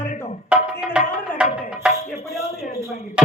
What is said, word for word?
எப்படியாவது எழுதி வாங்கிட்டு